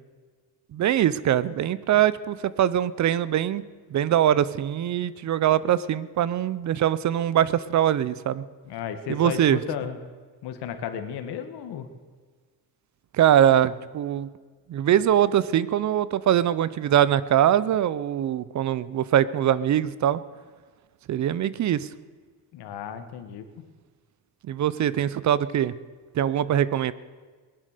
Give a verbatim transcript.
Bem isso, cara. Bem pra, tipo, você fazer um treino bem, bem da hora assim e te jogar lá pra cima pra não deixar você num baixo astral ali, sabe? Ah, e você E só você? escuta música na academia mesmo? Cara, tipo, de vez ou outra assim, quando eu tô fazendo alguma atividade na casa ou quando eu vou sair com os amigos e tal, seria meio que isso. Ah, entendi, pô. E você, tem escutado o quê? Tem alguma pra recomendar?